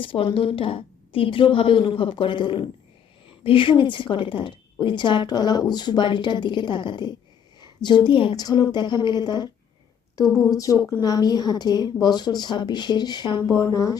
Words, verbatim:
স্পন্দনটা তীব্রভাবে অনুভব করে তরুণ। ভীষণ ইচ্ছে করে তার ওই চারতলা উঁচু বাড়িটার দিকে তাকাতে, যদি এক ঝলক দেখা মেলে তার। তবু চোখ নামিয়ে হাঁটে বছর ছাব্বিশের শ্যামবর্ণা